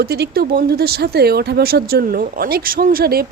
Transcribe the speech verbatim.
অতিরিক্ত বন্ধুদের সাথে ওঠা বসার জন্য অনেক সংসারে